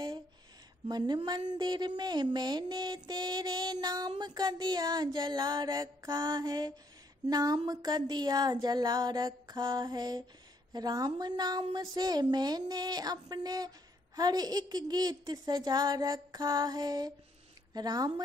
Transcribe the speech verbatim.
मन मंदिर में मैंने तेरे नाम का दिया जला रखा है, नाम का दिया जला रखा है। राम नाम से मैंने अपने हर एक गीत सजा रखा है। राम